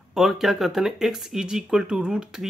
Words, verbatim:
और क्या कहते हैं x is equal to root three